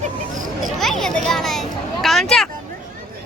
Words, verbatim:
കാണിച്ചാ